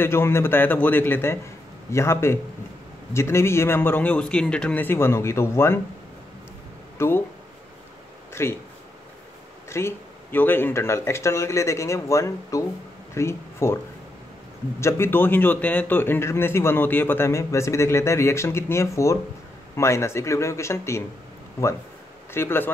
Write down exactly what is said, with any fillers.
जो हमने बताया था वो देख लेते हैं। यहाँ पे जितने भी ये मेंबर होंगे उसकी इंडिटरमिनेसी वन होगी, तो वन टू थ्री, थ्री ये हो गए इंटरनल। एक्सटर्नल के लिए देखेंगे वन टू थ्री फोर। जब भी दो हिंज होते हैं तो इंडिटरमिनेसी वन होती है, पता है हमें। वैसे भी देख लेते हैं रिएक्शन कितनी है, फोर माइनस इक्विलिब्रियम इक्वेशन तीन, वन, थ्री प्लस वन